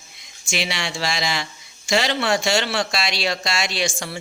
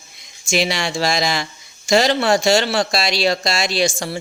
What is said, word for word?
જેના દ્વારા ધર્મ ધર્મ કાર્ય કાર્ય સમ